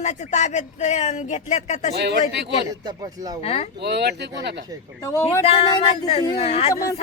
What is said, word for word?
ताब्यात घेतल्यात का तशी तपास लावून